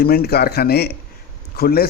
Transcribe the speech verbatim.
cement कारखाने खुलने